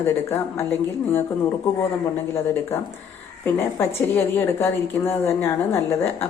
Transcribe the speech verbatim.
അതെടുക്കാം, അല്ലെങ്കിൽ നിങ്ങൾക്ക് നുറുക്ക് ഗോതമ്പുണ്ടെങ്കിൽ അതെടുക്കാം. പിന്നെ പച്ചരി അധികം എടുക്കാതിരിക്കുന്നത് തന്നെയാണ് നല്ലത്.